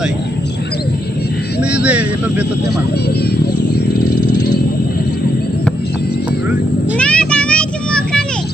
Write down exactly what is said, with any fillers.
এটা বেতন দিয়ে মারবে